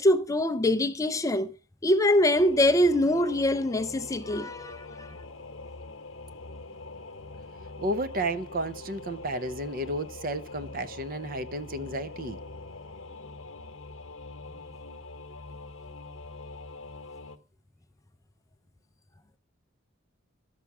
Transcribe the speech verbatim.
to prove dedication even when there is no real necessity. Over time, constant comparison erodes self compassion and heightens anxiety.